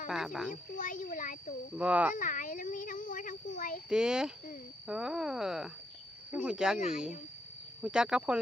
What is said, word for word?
ป่าบังกล้วยอยู่หลายตัวบ่หลายแล้วมีทั้งมัวทั้งกล้วยตีโอ้ยหูจักดีหูจักกับคน